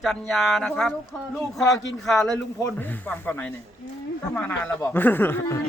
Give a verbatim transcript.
จัญญานะครับลูกคอกินขาดเลยลุงพลฟังตอนไหนเนี่ยก็มานานแล้วบอก